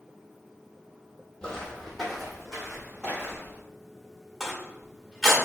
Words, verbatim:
(no speech)